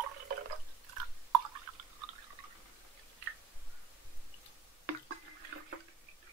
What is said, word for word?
(no speech)